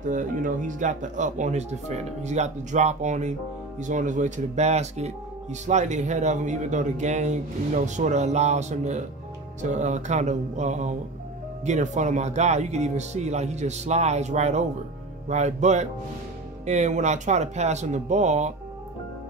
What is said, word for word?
the, you know, he's got the up on his defender. He's got the drop on him. He's on his way to the basket. He's slightly ahead of him, even though the game, you know, sort of allows him to, to uh, kind of uh, get in front of my guy. You can even see, like, he just slides right over, right? But, and when I try to pass him the ball,